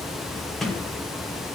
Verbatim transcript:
(no speech)